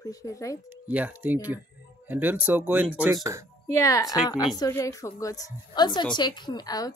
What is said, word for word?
appreciate, right? Yeah, thank yeah. you. And also go and me check. Also. Yeah, uh, uh, sorry, I forgot. Also, also check him out.